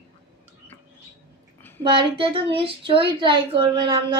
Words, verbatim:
বাড়িতে তো নিশ্চয়ই ট্রাই করবেন আপনারা।